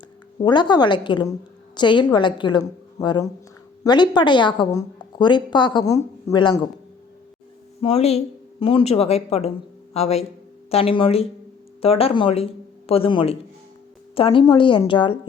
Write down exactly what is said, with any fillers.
உலக வழக்கிலும் செயல் வழக்கிலும் வரும் வெளிப்படையாகவும் குறிப்பாகவும் விளங்கும். மொழி மூன்று வகைப்படும். அவை தனிமொழி, தொடர்மொழி, பொதுமொழி. தனிமொழி என்றால்